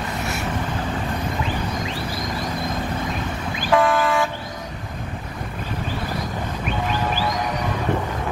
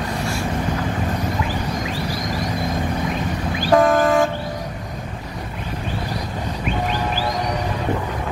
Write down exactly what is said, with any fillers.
(no speech)